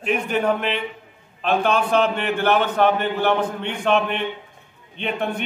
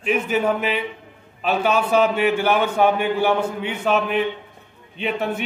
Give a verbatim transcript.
इस दिन हमने अल्ताफ साहब ने, दिलावर साहब ने, गुलाम हसन मीर साहब ने ये तंजीम